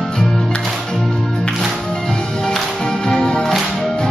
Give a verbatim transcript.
(no speech)